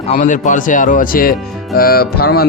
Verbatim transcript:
আমাদের পাশে আরও আছে ফার্মান